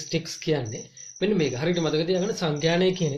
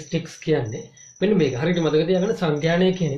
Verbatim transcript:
Sticks කියන්නේ මෙන්න මේක. හරියට මතක තියාගන්න සංඛ්‍යානය කියන